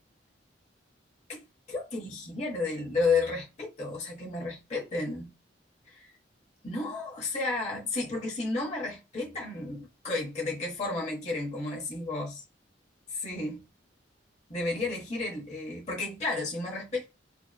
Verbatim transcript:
Creo que elegiría lo del lo del respeto, o sea, que me respeten. No, o sea, sí, porque si no me respetan, ¿qué- qué- ¿de qué forma me quieren, como decís vos? Sí, debería elegir el... eh, porque claro, si me respetan...